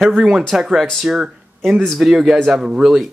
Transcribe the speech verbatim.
Hey everyone, TechRex here. In this video, guys, I have a really